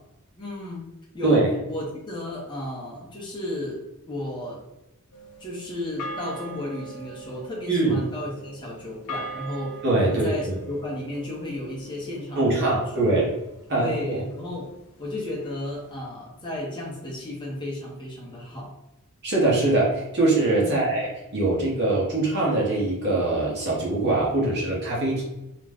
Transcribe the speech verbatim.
嗯，有，对，我记得，呃，就是我就是到中国旅行的时候，特别喜欢嗯，到一些小酒馆，然后他对们在小对对，酒馆里面就会有一些现场的演驻唱，出，对，差不对，多。然后我就觉得，呃，在这样子的气氛非常非常的好。是的，是的，就是在嗯有这个驻唱的这一个小酒馆或者是咖啡厅。